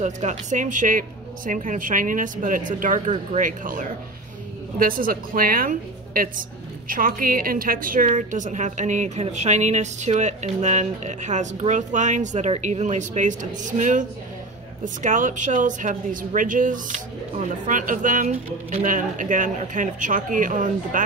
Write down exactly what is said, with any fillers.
So it's got the same shape, same kind of shininess, but it's a darker gray color. This is a clam. It's chalky in texture, doesn't have any kind of shininess to it, and then it has growth lines that are evenly spaced and smooth. The scallop shells have these ridges on the front of them, and then again are kind of chalky on the back.